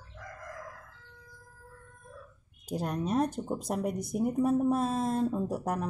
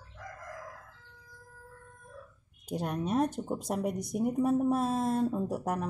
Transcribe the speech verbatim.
Kiranya cukup sampai di sini teman-teman untuk tanaman